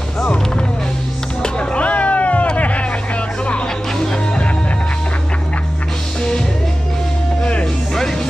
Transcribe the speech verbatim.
Hey, ready?